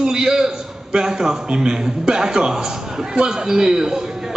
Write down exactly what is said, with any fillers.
Years. Back off me, man. Back off. What's the news?